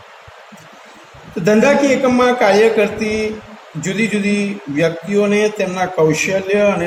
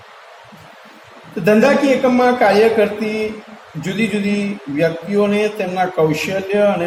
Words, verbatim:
ધંધાકીય એકમમાં કાર્ય કરતી જુદી જુદી વ્યક્તિઓને તેમના કૌશલ્ય અને